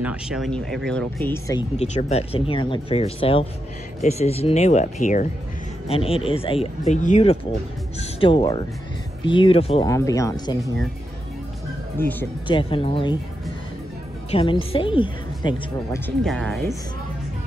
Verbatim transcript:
Not showing you every little piece so you can get your butts in here and look for yourself. This is new up here, and it is a beautiful store. Beautiful ambiance in here. You should definitely come and see. Thanks for watching, guys.